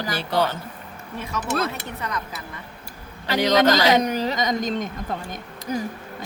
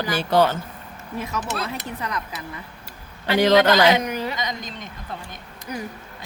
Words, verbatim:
นี้ก่อนนี่เขาบอกว่าให้กินสลับกันนะอันนี้รสอะไรอันริมนี่อันสองอันนี้อืม